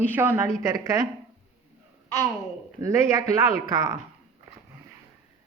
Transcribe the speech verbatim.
Misio na literkę L. L jak lalka.